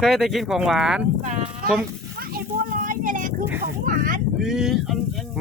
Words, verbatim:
เคยแต่กินของหวานผมไอ้บัวลอยนี่แหละคือของหวาน